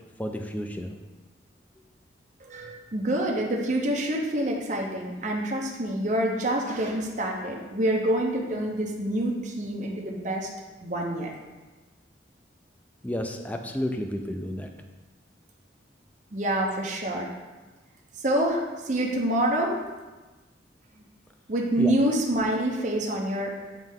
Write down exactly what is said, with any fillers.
for the future. Good, the future should feel exciting. And trust me, you're just getting started. We are going to turn this new theme into the best one yet. Yes, absolutely, we will do that. Yeah, for sure. So, see you tomorrow with Yeah, new smiley face on your